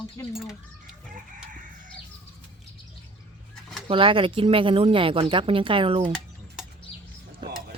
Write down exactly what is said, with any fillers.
กินดูพอร้ายก็ได้กินแมงขนุนใหญ่ก่อนจักมันยังไกลแล้วลุง